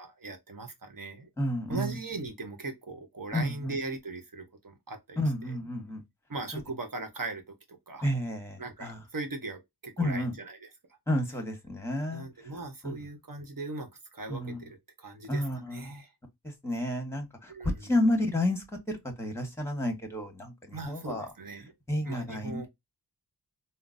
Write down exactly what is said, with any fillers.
あ、やってますかね。うん同じうん。家にいても結構こううんう ライン でん。やり取りすることもあったうんうんうんうりして、ん。まあ、そうで職場から帰る時とえええか、え。なんかあそういう時は結構 あ。うんう ライン じん。ゃないですか。うん、そうですね。なので、まあ、そういうん。う感じでうまく使い分けてうん。るって感じですかああ、ね。そうですね。なんかうこっちあんん。まり ライン 使ってる方いらっしゃらないけど、なんか日まあ、そうで本はすね。みんなまあ、日 ライン 本